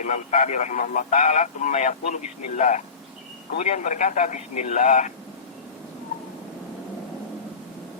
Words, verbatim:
Imam Sa'di rahimahullah ta'ala, tsumma yaqulu bismillah. Kemudian berkata bismillah.